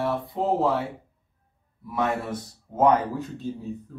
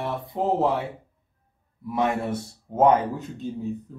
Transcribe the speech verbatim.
I have four y minus y, which will give me three.